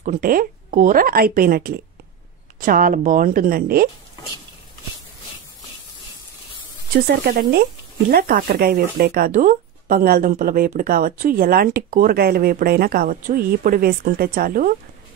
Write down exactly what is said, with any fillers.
కుంటే కూర అయిపోయినట్లే. చాలా బాగుంటుందండి. చూసారు కదండి, ఇలా కాకరకాయ వేపుడే కాదు, బంగాళదుంపల వేపుడు కావచ్చు, ఎలాంటి కూరగాయల వేపుడైనా కావచ్చు, ఈ పొడి వేసుకుంటే చాలు